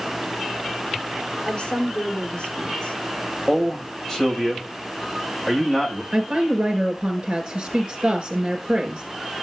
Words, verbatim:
Of some verbal disputes. Oh, Sylvia, are you not... I find the writer upon cats who speaks thus in their praise